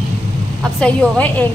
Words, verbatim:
अब सही हो गए। एक